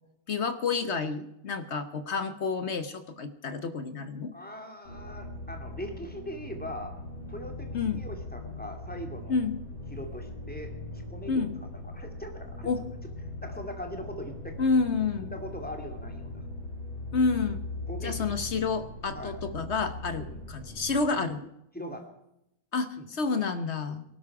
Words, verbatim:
琵琶湖以外、なんかこう観光名所とか行ったらどこになるの？ああ、あの、歴史で言えば、豊臣秀うん、吉さんが最後のうん、城として彦根城を使うん。ったのかな、あれちゃうからな、ちょっと、お、ちょっと、なんかそんな感じのことを言って、うん、言ったことがあるような、ないような。うん。じゃあそのご存知です？城跡はい。とかがある感じ。城がある。広がる。あ、うん。そうなんだ。